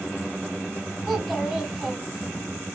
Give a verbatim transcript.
It's delicious.